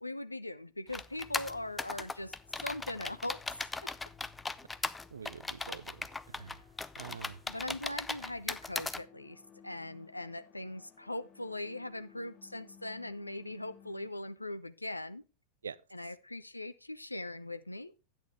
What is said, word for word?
we would be doomed because people are, are just skilled and hopeless. I'm glad you had your coach at least, and, and that things hopefully have improved since then, and maybe hopefully will improve again. Yes. And I appreciate you sharing with me.